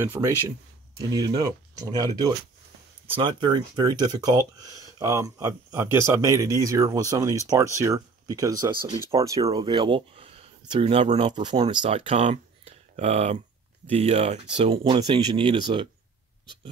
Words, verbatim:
information you need to know on how to do it. It's not very, very difficult. Um, I, I guess I've made it easier with some of these parts here because uh, some of these parts here are available through never enough performance dot com. Um, the uh, so one of the things you need is a